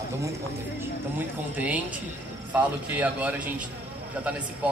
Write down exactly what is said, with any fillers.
Estou muito contente, estou muito contente. Falo que agora a gente já está nesse ponto.